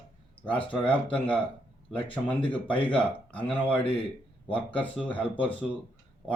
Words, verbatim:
రాష్ట్ర వ్యాప్తంగా లక్ష మందికి పైగా అంగన్వాడీ వర్కర్సు హెల్పర్సు